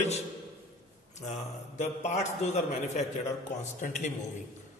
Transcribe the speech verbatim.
which uh, the parts those are manufactured are constantly moving.